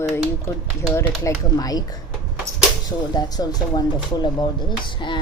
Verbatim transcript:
Uh, you could hear it like a mic, so that's also wonderful about this. And